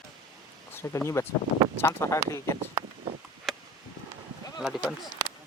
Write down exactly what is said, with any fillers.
Saya kan nyibat, chance for hard to get. Lah defense.